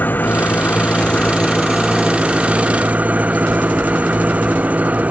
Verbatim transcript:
(no speech)